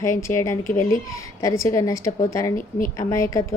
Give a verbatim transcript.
సహాయం చేయడానికి వెళ్ళి తరచుగా నష్టపోతారని, మీ అమాయకత్వం